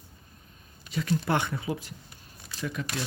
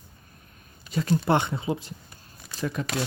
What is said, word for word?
Як він пахне, хлопці. Це капець.